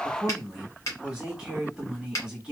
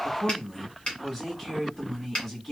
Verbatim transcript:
Accordingly, Jose carried the money as a gift.